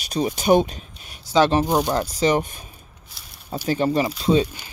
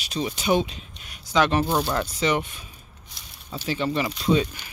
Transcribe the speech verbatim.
to a tote. It's not gonna grow by itself. I think I'm gonna put